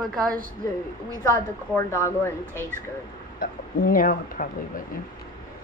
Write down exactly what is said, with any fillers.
Because the, we thought the corn dog wouldn't taste good. No, it probably wouldn't.